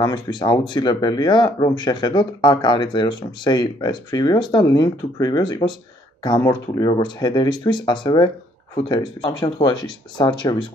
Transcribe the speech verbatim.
ამისთვის აუცილებელია, რომ შეხედოთ, აქ არის წეროს, რომ save as previous და link to previous იყოს გამორთული როგორც header-ისთვის, ასევე footer-ისთვის. ამ შემთხვევაში სარჩევის